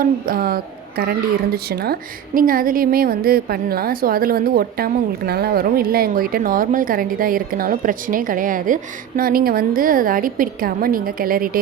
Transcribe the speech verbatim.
கரண்டி இருந்துச்சுன்னா நீங்கள் அதுலேயுமே வந்து பண்ணலாம். ஸோ அதில் வந்து ஒட்டாமல் உங்களுக்கு நல்லா வரும். இல்லை எங்கள்கிட்ட நார்மல் கரண்டி தான் இருக்குனாலும் பிரச்சனையே கிடையாது. நான் நீங்கள் வந்து அதை அடிப்பிடிக்காமல் நீங்கள் கிளறிட்டே